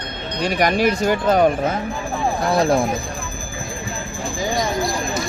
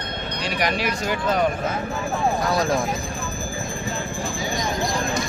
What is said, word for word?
దీనికి అన్ని ఇడిచి పెట్టి రావాలరా కావాలి